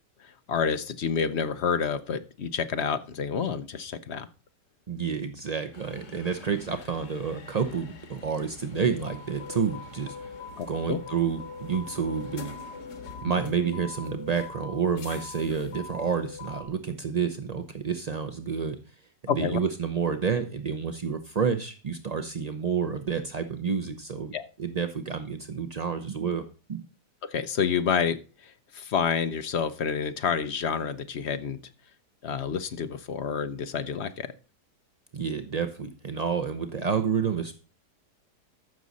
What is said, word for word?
artist that you may have never heard of, but you check it out and say, "Well, I'm just check it out." Yeah, exactly. Like, and that's crazy. I found a, a couple of artists today like that too. Just Oh, going cool. through YouTube and might maybe hear some in the background, or it might say a different artist, and I look into this and okay, this sounds good. And Okay, then you right. listen to more of that, and then once you refresh, you start seeing more of that type of music. So Yeah. it definitely got me into new genres as well. Okay, so you might find yourself in an entirely genre that you hadn't uh, listened to before and decide you like it. Yeah, definitely. And all and with the algorithm, it's